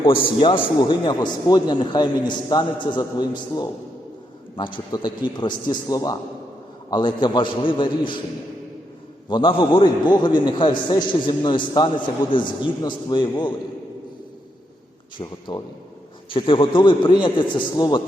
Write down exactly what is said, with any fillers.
ось я, слугиня Господня, нехай мені станеться за Твоїм словом. Начебто такі прості слова, але яке важливе рішення. Вона говорить Богові, нехай все, що зі мною станеться, буде згідно з Твоєю волею. Чи готові? Чи ти готовий прийняти це слово